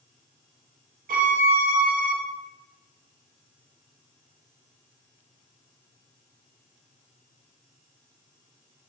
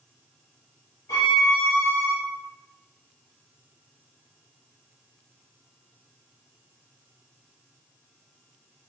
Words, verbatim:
(no speech)